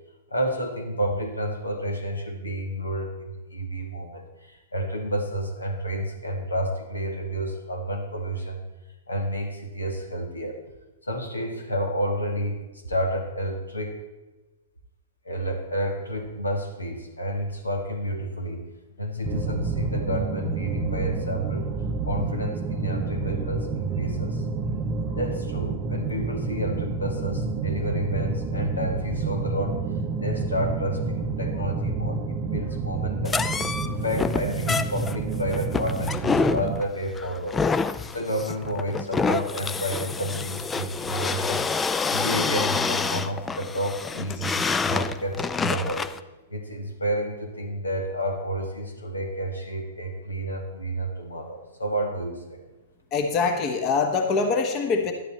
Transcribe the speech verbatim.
I also think public transportation should be included in E V movement. Electric buses and trains can drastically reduce urban pollution and make cities healthier. Some states have already started electric ele- electric bus fleets and it's working beautifully. When citizens see the government leading by example, confidence in electric vehicles increases. That's true. When people see electric buses, delivery vans, and taxis on the road, they start trusting technology more. It builds momentum. In fact, I think public-private partnerships are the way forward. The government provides support and private companies push innovation. E V can become one of the top three technological in the world. It's inspiring to think that our policies today can shape a cleaner, greener tomorrow. So, what do you say? Exactly. Uh, the collaboration between